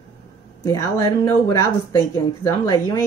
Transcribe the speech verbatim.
Yeah, I let him know what I was thinking, because I'm like, you ain't